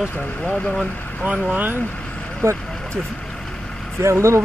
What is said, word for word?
I log on online, but if, if you had a little